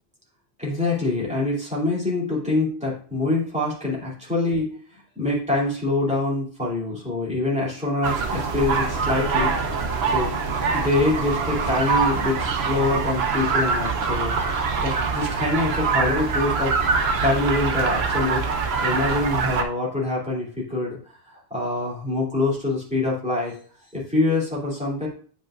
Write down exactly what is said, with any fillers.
Exactly, and it's amazing to think that moving fast can actually make time slow down for you. So even astronauts experience it slightly. So they age just a tiny bit slower than people on Earth. So that this tiny effect already proves that time isn't uh, absolute. Imagine uh, what would happen if we could uh, move close to the speed of light a few years after sometime.